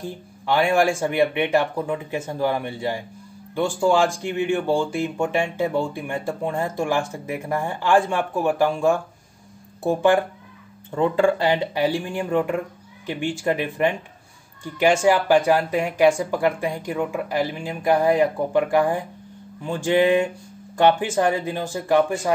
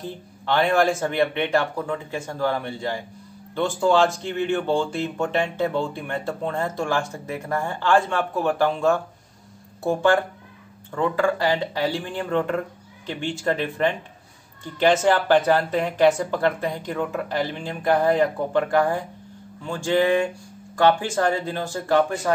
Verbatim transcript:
आने वाले सभी अपडेट आपको नोटिफिकेशन द्वारा मिल जाए। दोस्तों आज की वीडियो बहुत ही इंपॉर्टेंट है, बहुत ही महत्वपूर्ण है, तो लास्ट तक देखना है। आज मैं आपको बताऊंगा copper rotor and aluminium rotor के बीच का डिफरेंट, कि कैसे आप पहचानते हैं, कैसे पकड़ते हैं कि रोटर एल्यूमिनियम का है या कॉपर का है। मुझे काफ़ी सारे दिनों से काफ़ी सारे